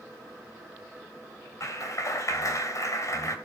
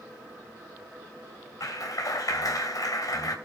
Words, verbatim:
(no speech)